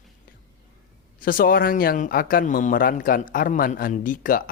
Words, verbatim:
Seseorang yang akan memerankan Arman Andika